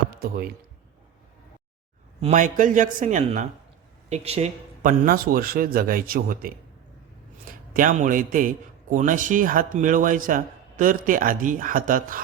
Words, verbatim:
प्राप्त होईल. Michael Jackson यांना एकशे पन्नास वर्ष जगायचे होते. त्यामुळे ते कोणाशी हात मिळवायचा तर ते आधी हातात